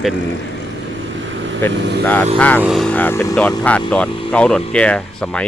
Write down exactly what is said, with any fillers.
เป็นเป็นทางเป็นดอนธาตุดอนเก่าดอนแก่สมัย